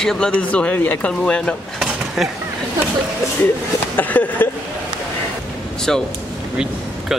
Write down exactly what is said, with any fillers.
Your blood is so heavy, I can't move my hand up. So, we